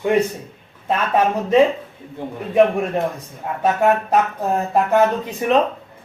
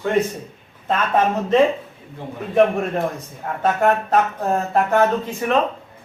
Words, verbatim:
হয়েছে তা তার মধ্যে ইদগাম করে দেওয়া হয়েছে। আর তাকা তাকাদু কি ছিল?